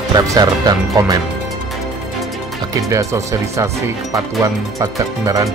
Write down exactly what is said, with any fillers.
subscribe, share, dan komen. Agenda sosialisasi kepatuhan pajak kendaraan